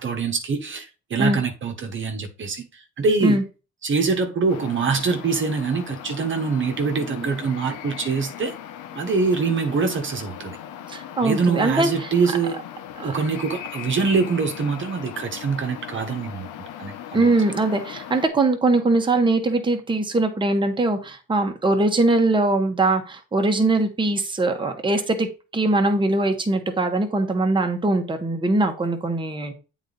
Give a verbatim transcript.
ఆడియన్స్‌కి ఎలా హ్మ్. కనెక్ట్ అవుతది అని జెప్పేసి. అంటే ఈ హ్మ్. చేసేటప్పుడు ఒక మాస్టర్ పీస్ అయినా గాని ఖచ్చితంగా నువ్వు నేటివిటీకి తగ్గట్టుగా మార్పులు చేస్తే అది రీమేక్ గూడా సక్సెస్ అవుతది. లేదు అవుతది. నువ్వు అంటే యాస్ ఇట్ ఈజ్ ఆహ్, ఒక నీకొక విజన్ లేకుండా వస్తే మాత్రం అది ఖచ్చితంగా కనెక్ట్ కాదని నేను అనుకుంటా. కనెక్ట్ హ్మ్. అవ్వదు. అదే. అంటే కొన్ని కొన్ని కొన్ని సార్లు నేటివిటీ తీసుకున్నప్పుడేంటంటే ఆహ్, ఒరిజినల్ ద ఒరిజినల్ పీస్ ఎస్థెటిక్‌కి మనం విలువ ఇచ్చినట్టు కాదని కొంతమంది అంటూ ఉంటారు. నేను విన్నా కొన్ని కొన్ని